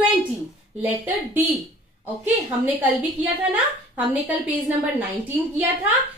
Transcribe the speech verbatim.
Twenty, letter D. Okay, हमने कल भी किया था ना, हमने कल पेज नंबर नाइनटीन किया था,